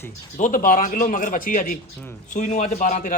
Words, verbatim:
ਦੁੱਧ ਬਾਰਾਂ ਕਿਲੋ ਮਗਰ ਬੱਚੀ ਆ ਜੀ। ਸੂਈ ਨੂੰ ਅੱਜ ਬਾਰਾਂ ਤੇਰਾਂ